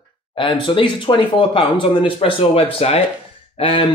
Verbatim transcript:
Um, so these are twenty-four pounds on the Nespresso website. Um,